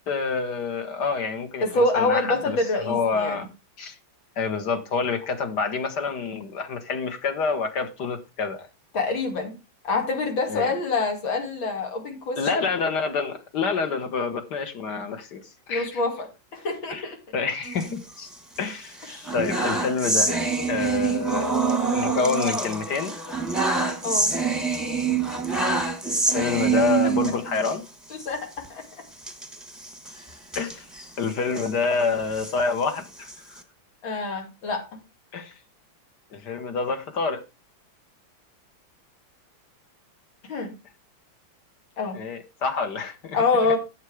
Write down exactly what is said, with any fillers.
آه يعني ممكن بس يبقى هو مثلا هو معاه حد، البطل بس هو الرئيسي يعني. أيوه بالظبط، هو اللي بيتكتب بعديه مثلا أحمد حلمي في كذا وبعد كده بطولة كذا. تقريبا. اعتبر ده سؤال سؤال اوبن لا لا كويستشن. ده أنا ده أنا لا لا ده أنا بتناقش مع نفسي بس. مش موافق. طيب الفيلم ده آه مكون من كلمتين. اه. الفيلم ده بلبل حيران. الفيلم ده صايع بحر. آه لا. الفيلم ده ظرف طارق. اه. ايه صح ولا؟ اه.